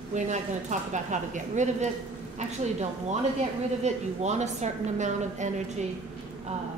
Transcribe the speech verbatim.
We're not going to talk about how to get rid of it. Actually, you don't want to get rid of it. You want a certain amount of energy. Uh,